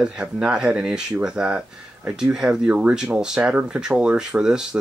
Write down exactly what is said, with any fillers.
have not had an issue with that. I do have the original Saturn controllers for this.